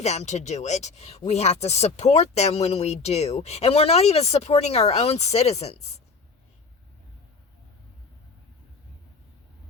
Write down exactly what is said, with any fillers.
them to do it. We have to support them when we do. And we're not even supporting our own citizens.